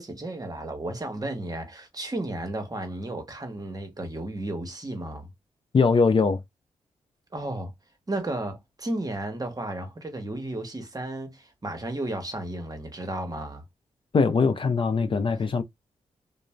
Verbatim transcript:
起这个来了，我想问你，去年的话，你有看那个《鱿鱼游戏》吗？有有有，哦，那个今年的话，然后这个《鱿鱼游戏三》马上又要上映了，你知道吗？对，我有看到那个奈飞上